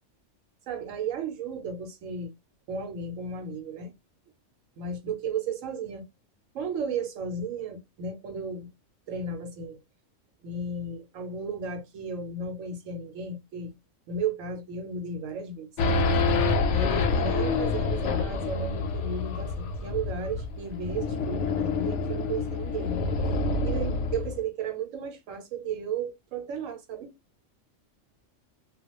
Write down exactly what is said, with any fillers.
Sabe? Aí ajuda você com alguém, com um amigo, né? Mas do que você sozinha. Quando eu ia sozinha, né? Quando eu treinava assim, em algum lugar que eu não conhecia ninguém, porque no meu caso, eu me mudei várias vezes. Eu não fazia amizades, eu não queria, assim, tinha lugares e vezes que eu ia que eu não conhecia ninguém. E eu percebi que era muito mais fácil de eu protelar, sabe?